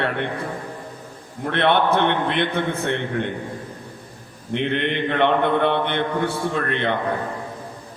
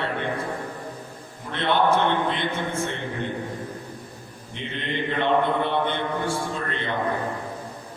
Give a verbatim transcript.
உம்முடைய ஆற்றலின் வியத்தகு செயல்களை நீரே எங்கள் ஆண்டவராகிய கிறிஸ்து வழியாக